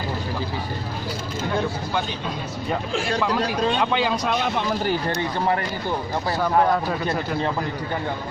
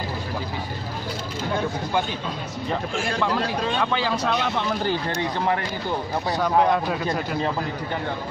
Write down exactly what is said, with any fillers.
Ya, Pak Menteri, apa yang salah Pak Menteri dari kemarin itu? Apa yang sampai ada kejadian pendidikan?